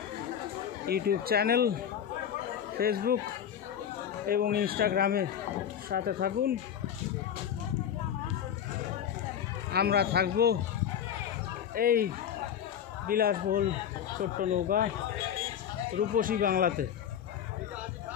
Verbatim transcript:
YouTube channel, Facebook এবং ইনস্টাগ্রামে সাথে থাকুন। আমরা থাকব এই বিলাসবহুল ছোট্ট নৌকা রূপসী বাংলাতে।